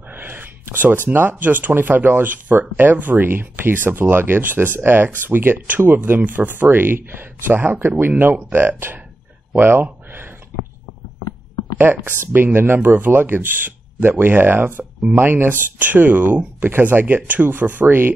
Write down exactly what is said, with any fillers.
So it's not just twenty-five dollars for every piece of luggage, this X. We get two of them for free. So how could we note that? Well, X being the number of luggage that we have, minus two, because I get two for free,